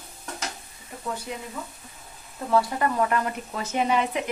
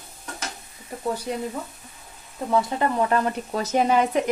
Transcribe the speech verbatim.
তো কষিয়ে নিব। তো মশলাটা মোটামুটি কষিয়ে নেওয়া হয়েছে।